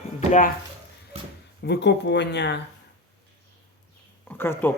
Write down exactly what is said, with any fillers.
для викопування картоплі.